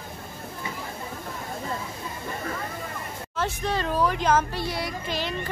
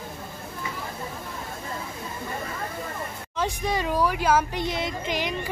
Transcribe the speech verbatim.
Across the road यहाँ पे ये एक ट्रेन